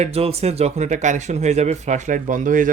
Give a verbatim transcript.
জ্বলছে, যখন এটা কানেকশন হয়ে যাবে ফ্ল্যাশ লাইট বন্ধ হয়ে যাবে।